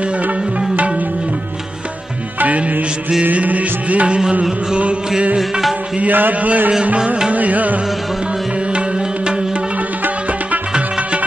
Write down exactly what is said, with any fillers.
نږدې نږدې ملکو کې یا به یما یا